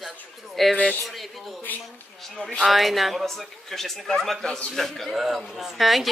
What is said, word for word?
Evet. Aynen. Orası köşesini kazmak lazım. Bir dakika.